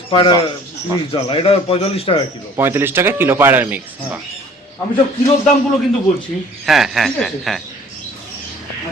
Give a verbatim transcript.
পায়রা মিক্স ডাল, এটা পঁয়তাল্লিশ টাকা কিলো। পঁয়তাল্লিশ টাকা কিলো পায়রার মিক্স। আমি সব কিলোর দামগুলো কিন্তু বলছি। হ্যাঁ হ্যাঁ হ্যাঁ হ্যাঁ।